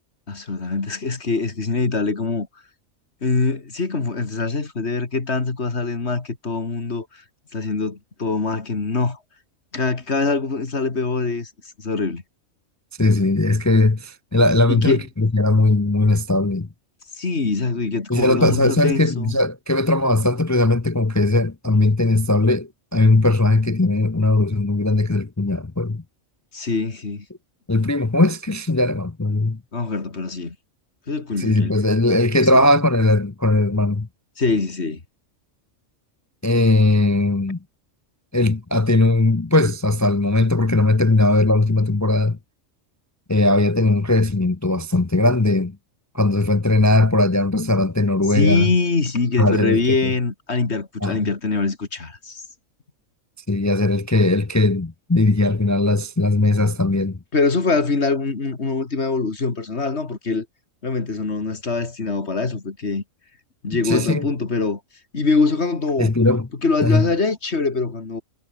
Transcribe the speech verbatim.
Absolutamente. Es que es que, es que es inevitable como, eh, sí, como empezarse después de ver que tantas cosas salen mal, que todo el mundo está haciendo todo mal, que no. Cada, cada vez algo sale peor y es, es- es horrible. Sí, sí, es que el, el Y ambiente en el que que, crecí era muy, muy inestable. sí, exacto, y que Y se como que todo nota, muy ¿sabes, sabes qué? O propenso. sea, que me trama bastante precisamente como que ese ambiente inestable. Hay un personaje que tiene una evolución muy grande que es el cuñado, pues, Sí, sí, el primo, ¿cómo es que se llama? no me acuerdo, pero sí. Es el cuño, Sí, sí, el, pues el, el que sí, trabaja con el, con el hermano. sí, sí, sí. Eh, él ha tenido un, pues hasta el momento, porque no me he terminado de ver la última temporada, eh, había tenido un crecimiento bastante grande. Cuando se fue a entrenar por allá a un restaurante en Noruega, Sí, sí, que le a fue ser re el que, bien a limpiar, cuch- a ah, limpiar tenedores y cucharas. sí, y a ser el que, el que dirigía al final las, las mesas también. Pero eso fue al final un- un- una última evolución personal, ¿no? Porque él realmente eso no, no estaba destinado para eso, fue que llegó Sí, a tal sí, punto, pero... Y me gustó cuando tomó, inspiró. porque lo, lo hace allá es chévere, pero cuando